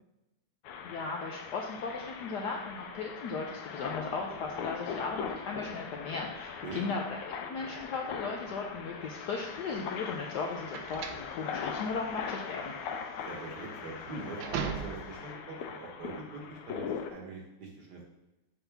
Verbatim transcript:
Ja, bei Sprossen, Fortgeschritten, Salaten und auch Pilzen solltest du besonders aufpassen, da sich Larven auf Keime schnell vermehren. Für Kinder oder ältere Menschen kaufe solche Sorten möglichst frisch, hülle sie gut und entsorge sie sofort, wenn sie komisch riechen oder auch matschig werden. Ja, solche Kreative, aber auch so eine Frischhaltebox und auch Beutel wirklich, damit sich Keime nicht so schnell